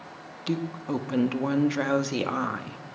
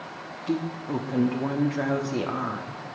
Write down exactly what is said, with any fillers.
Duke opened one drowsy eye.